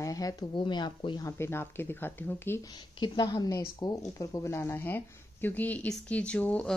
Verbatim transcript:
आया है, तो वो मैं आपको यहाँ पे नाप के दिखाती हूँ कि कितना हमने इसको ऊपर को बनाना है, क्योंकि इसकी जो